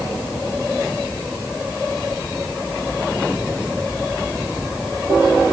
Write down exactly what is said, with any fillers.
(no speech)